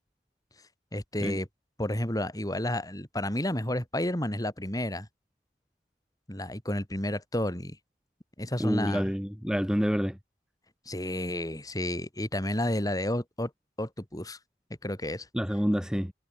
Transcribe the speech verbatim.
Sí, Este, por ejemplo, igual la- para mí la mejor Spider-Man es la primera, la, y con el primer actor, y esas son uh, la, las... de, la del Duende Verde. Sí, sí, y también la de la de Oct- Oct- Octopus, que creo que es. La segunda, sí.